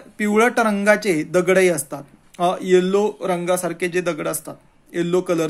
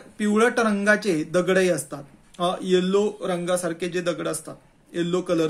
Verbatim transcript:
पिवळट रंगाचे दगडही असतात, येल्लो रंगासारखे जे दगड असतात, येल्लो कलर